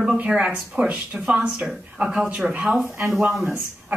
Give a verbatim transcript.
Affordable Care Act's push to foster a culture of health and wellness